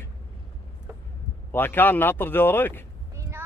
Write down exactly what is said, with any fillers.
وكان ناطر دورك.